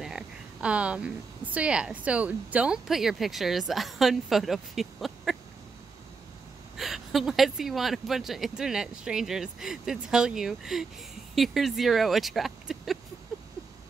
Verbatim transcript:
there. Um, so yeah, so don't put your pictures on PhotoFeeler unless you want a bunch of internet strangers to tell you you're zero attractive.